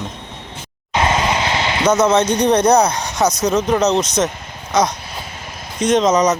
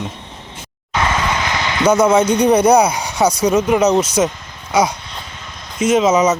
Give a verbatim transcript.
দাদা ভাই দিদি ভাই রে আজকে রৌদ্রটা উঠছে আহ কি যে ভালো লাগ